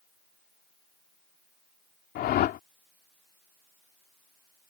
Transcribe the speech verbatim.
(no speech)